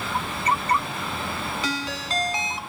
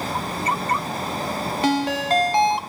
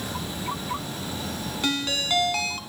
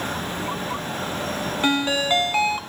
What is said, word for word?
(no speech)